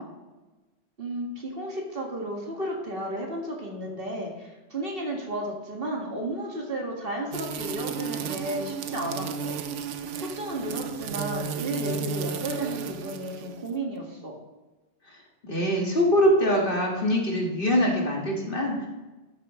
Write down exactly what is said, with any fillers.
음, 비공식적으로 소그룹 대화를 해본 적이 있는데 분위기는 좋아졌지만 업무 주제로 자연스럽게 이어지는 게 쉽지 않았어. 소통은 늘었지만 일 얘기로 연결되는 부분이 좀 고민이었어. 네, 소그룹 대화가 분위기를 유연하게 만들지만